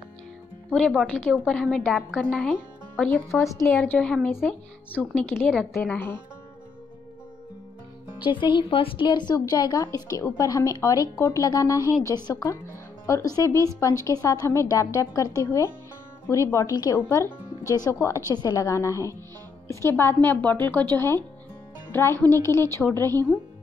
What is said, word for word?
पूरे बॉटल के ऊपर हमें डैप करना है और ये फर्स्ट लेयर जो है हमें इसे सूखने के लिए रख देना है। जैसे ही फर्स्ट लेयर सूख जाएगा इसके ऊपर हमें और एक कोट लगाना है जेसो का, और उसे भी स्पंज के साथ हमें डैप डैप करते हुए पूरी बॉटल के ऊपर जेसो को अच्छे से लगाना है। इसके बाद मैं अब बॉटल को जो है ड्राई होने के लिए छोड़ रही हूँ